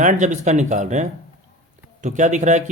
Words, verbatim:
demand जब इसका निकाल रहे हैं तो क्या दिख रहा है कि